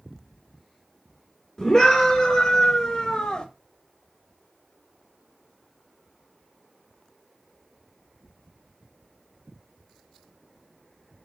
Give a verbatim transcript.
No!